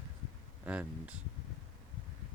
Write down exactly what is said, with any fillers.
and